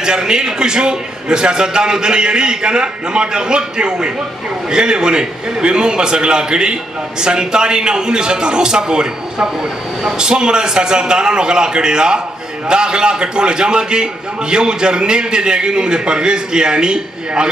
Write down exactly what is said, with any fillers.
جرنیل کوشو د سیاستدانو دنه یری کنه نماټه وټي وې غلې ونه وې مونږ بسغلا کړي سنتاني نه انیس سو ستر پورې څومره سیاستدانانو غلا کړي دا داخلا کټول جمع کی یو جرنیل دې دګینو د پرویز کیانی